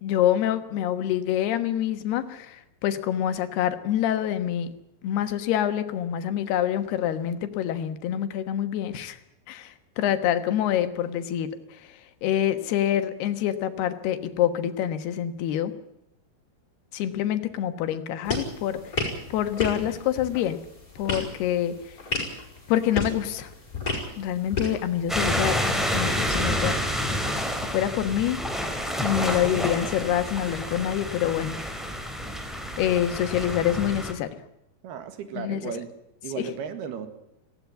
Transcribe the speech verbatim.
Yo me, o- me obligué a mí misma, pues como a sacar un lado de mí más sociable, como más amigable, aunque realmente pues la gente no me caiga muy bien. Tratar como de, por decir, eh, ser en cierta parte hipócrita en ese sentido, simplemente como por encajar y por, por llevar las cosas bien, porque, porque no me gusta. Realmente a mí eso se me da. Si fuera por mí, me la viviría encerrada sin hablar con nadie, pero bueno, eh, socializar es muy necesario. Ah, sí, Muy claro, necesario. igual, igual Sí. depende, ¿no?